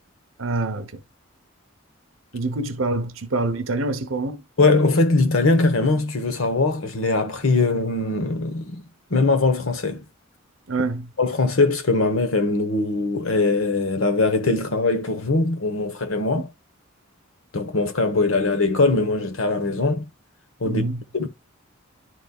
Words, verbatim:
Ah, ok. Du coup, tu parles, tu parles italien aussi couramment? Ouais, au fait, l'italien, carrément, si tu veux savoir, je l'ai appris euh, même avant le français. Ouais. En français, parce que ma mère, elle, nous, elle avait arrêté le travail pour vous, pour mon frère et moi. Donc, mon frère, bon, il allait à l'école, mais moi, j'étais à la maison. Au début, Mhm.